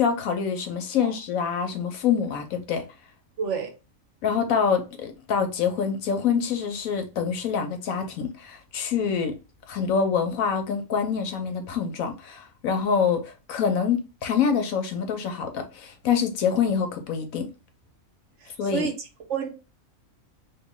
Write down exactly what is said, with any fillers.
需要考虑什么现实啊，什么父母啊，对不对？对，然后到呃到结婚，结婚其实是等于是两个家庭去很多文化跟观念上面的碰撞，然后可能谈恋爱的时候什么都是好的，但是结婚以后可不一定，所以。所以结婚